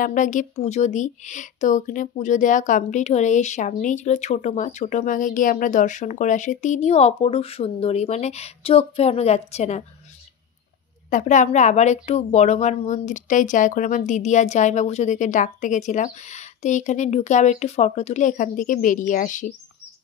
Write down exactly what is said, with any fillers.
আমরা গিয়ে পুজো দিই। তো ওখানে পুজো দেওয়া কমপ্লিট হলে এর সামনেই ছিল ছোটো মা, ছোটো মাকে গিয়ে আমরা দর্শন করে আসি। তিনিও অপরূপ সুন্দরী, মানে চোখ ফেরানো যাচ্ছে না। তারপরে আমরা আবার একটু বড় মার মন্দিরটায় যাই, ওখানে আমার দিদি আর জামাইবাবু ওদেরকে ডাকতে গেছিলাম। তো এইখানে ঢুকে আবার একটু ফটো তুলে এখান থেকে বেরিয়ে আসি।